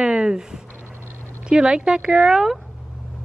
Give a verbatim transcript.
Do you like that, girl?